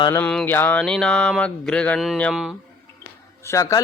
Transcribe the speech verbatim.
ज्ञानिनामग्रगण्यं शकल